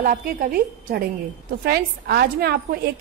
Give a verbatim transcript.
आपके कभी झड़ेंगे। तो फ्रेंड्स, आज मैं आपको एक